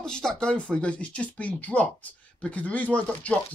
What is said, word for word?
much is that going for? He goes, it's just been dropped. Because the reason why it got dropped